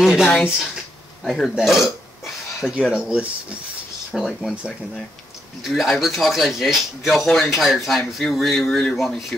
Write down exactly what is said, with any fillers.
Hey guys, I heard that. It's like you had a lisp for like one second there. Dude, I've been talking like this the whole entire time. If you really, really want me to.